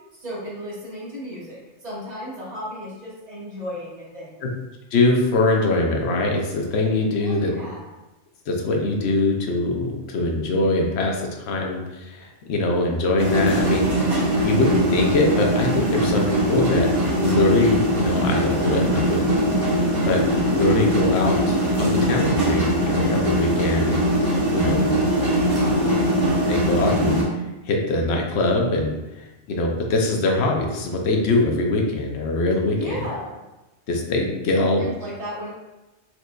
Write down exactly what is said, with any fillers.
So in listening to music, sometimes a hobby is just enjoying a thing. Do for enjoyment, right? It's the thing you do Oh, that yeah. that's what you do to to enjoy and pass the time, you know, enjoying that. I mean, you wouldn't think it, but I think there's some people that literally, you know, I don't do it, I wouldn't, but literally go out on the town street every other weekend and, you know, they go out and hit the nightclub and, you know, but this is their hobby. This is what they do every weekend or every other weekend. Yeah. This they get all And like that one